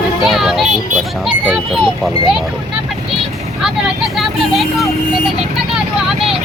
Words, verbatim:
గీత, రాజు, ప్రశాంత్ తదితరులు పాల్గొన్నారు.